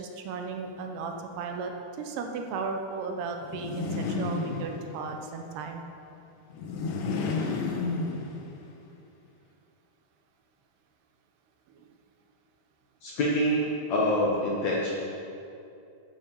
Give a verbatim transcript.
just running on autopilot. There's something powerful about being intentional with your thoughts and time. Speaking of intention,